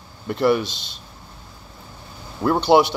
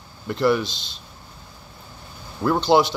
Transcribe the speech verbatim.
because we were close to